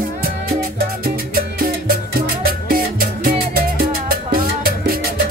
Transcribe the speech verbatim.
मेरे